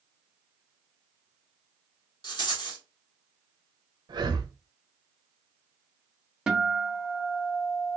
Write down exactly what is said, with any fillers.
(no speech)